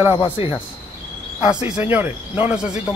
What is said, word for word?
las vasijas. Así, señores, no necesito